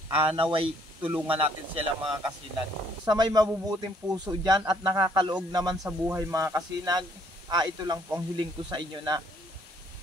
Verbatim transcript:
uh, naway tulungan natin sila mga kasinag. Sa may mabubuting puso dyan at nakakaluog naman sa buhay mga kasinag, uh, ito lang po ang hiling ko sa inyo na